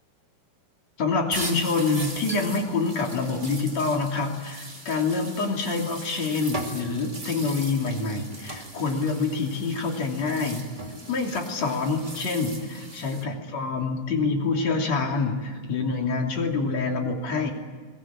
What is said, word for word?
สำหรับชุมชนที่ยังไม่คุ้นกับระบบดิจิตอลนะครับการเริ่มต้นใช้บล็อกเชนหรือเทคโนโลยีใหม่ๆควรเลือกวิธีที่เข้าใจง่ายไม่ซับซ้อนเช่นใช้แพลตฟอร์มที่มีผู้เชี่ยวชาญหรือหน่วยงานช่วยดูแลระบบให้